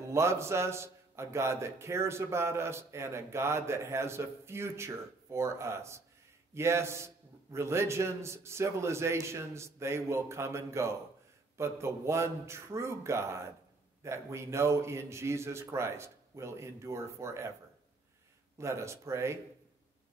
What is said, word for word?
loves us, a God that cares about us, and a God that has a future for us. Yes, religions, civilizations, they will come and go. But the one true God that we know in Jesus Christ will endure forever. Let us pray.